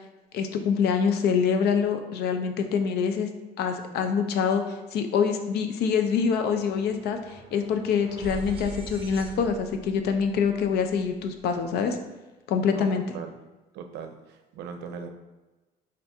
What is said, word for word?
es tu cumpleaños, celébralo, realmente te mereces, has, has luchado, si hoy es vi- sigues viva o si hoy estás, es porque realmente has hecho bien las cosas, así que yo también creo que voy a seguir tus pasos, ¿sabes? No, Completamente. total, total. Bueno, Antonella,